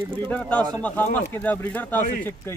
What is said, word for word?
ब्रीडर تاسو مخامخ کې دا ब्रीडر تاسو چک